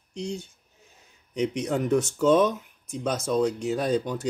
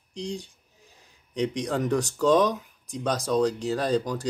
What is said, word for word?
i et puis underscore petit bas ça là et puis